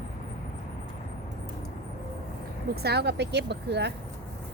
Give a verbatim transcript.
ลูกสาวก็ไปเก็บบักเขือ